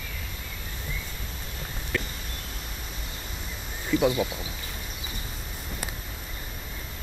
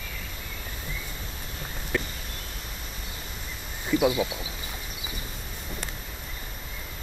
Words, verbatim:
Chyba złapał.